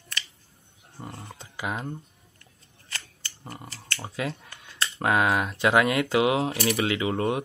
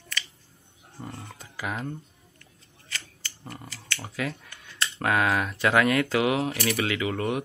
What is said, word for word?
Nah, tekan. Nah, oke. Okay. Nah, caranya itu ini beli dulu